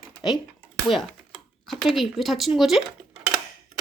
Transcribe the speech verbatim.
에이? 뭐야? 갑자기 왜 다치는 거지?